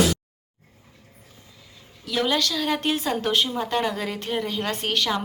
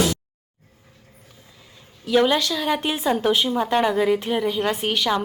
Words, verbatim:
येवला शहरातील संतोषी माता नगर येथील रहिवासी श्याम